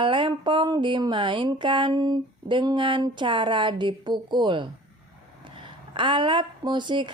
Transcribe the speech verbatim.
Lempong dimainkan dengan cara dipukul. Alat musik